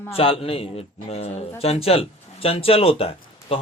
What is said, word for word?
चाल नहीं चंचल चंचल होता है।